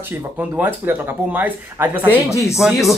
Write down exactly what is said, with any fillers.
Ativa. Quando antes puder trocar por mais, adversativa. Quem diz quando... isso